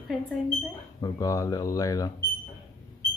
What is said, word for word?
Friends, anything? We've got a little Layla.